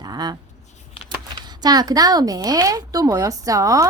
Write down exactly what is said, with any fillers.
자, 그 다음에 또 뭐였어?